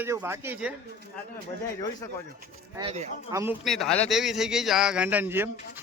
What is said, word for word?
જેવું બાકી છે આ તમે બધા જોઈ શકો છો. અમુકની હાલત એવી થઈ ગઈ છે આ ગાંડાની જેમ